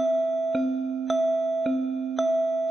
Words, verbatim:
(no speech)